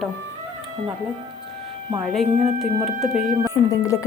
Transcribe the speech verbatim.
കേട്ടോ. നല്ല മഴ ഇങ്ങനെ തിമിർത്ത് പെയ്യുമ്പോൾ എന്തെങ്കിലുമൊക്കെ